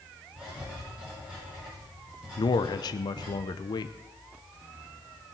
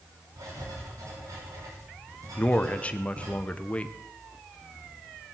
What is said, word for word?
Nor had she much longer to wait.